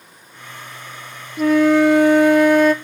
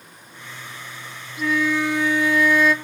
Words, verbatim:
(no speech)